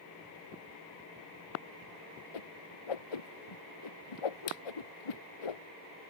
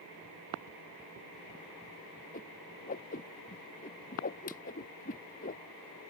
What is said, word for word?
(no speech)